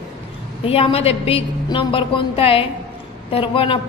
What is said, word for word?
यामध्ये big number कोणता आहे तर वन